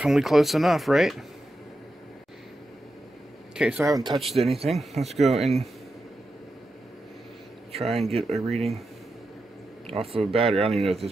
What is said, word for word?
Only close enough, right? Okay, so I haven't touched anything. Let's go and try and get a reading off of a battery. I don't even know if this